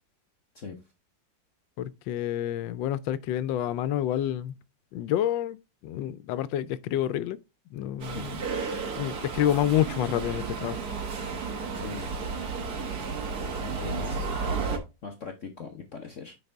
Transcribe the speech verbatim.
Sí. Porque, bueno, estar escribiendo a mano igual. Yo, mm, aparte de que escribo horrible, no, mm, escribo más, mucho más rápido en el teclado. Sí, es más práctico, a mi parecer.